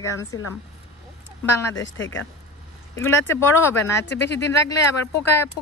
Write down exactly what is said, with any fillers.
আনছিলাম বাংলাদেশ থেকে। এগুলো হচ্ছে বড় হবে না, হচ্ছে বেশি দিন রাখলে আবার পোকা